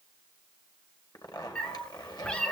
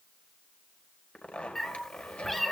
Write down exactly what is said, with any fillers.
(no speech)